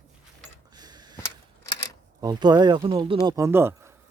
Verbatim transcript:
altı aya yakın oldu ha panda.